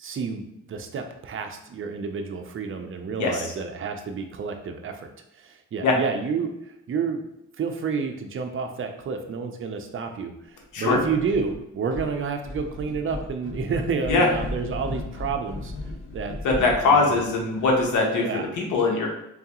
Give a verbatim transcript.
see the step past your individual freedom and realize Yes. that it has to be collective effort. Yeah, Yeah. yeah, you you're feel free to jump off that cliff. No one's gonna stop you. But if Sure. you do, we're gonna have to go clean it up, and you know, Yeah. there's all these problems that That that uh, causes, and what does that do for the yeah, people in your